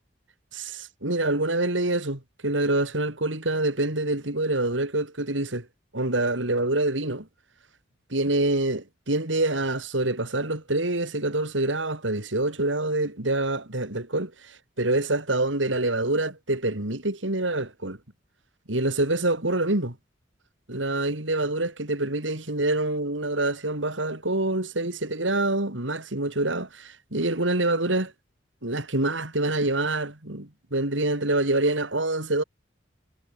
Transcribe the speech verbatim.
S- Mira, alguna vez leí eso, que la graduación alcohólica depende del tipo de levadura que, que utilices. Onda, la levadura de vino tiene, tiende a sobrepasar los trece catorce grados, hasta dieciocho grados de, de a- de- de alcohol, pero es hasta donde la levadura te permite generar alcohol. Y en la cerveza ocurre lo mismo. La- Hay levaduras que te permiten generar un- una gradación baja de alcohol, seis siete grados, máximo ocho grados. Y hay algunas levaduras, las que más te van a llevar, vendrían, te le llevarían a once